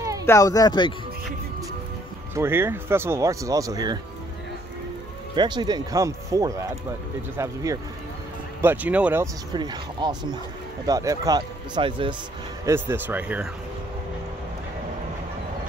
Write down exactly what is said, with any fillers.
That was epic. So we're here. Festival of Arts is also here. We actually didn't come for that, but it just happens to be here. But you know what else is pretty awesome about Epcot besides this? Is this right here.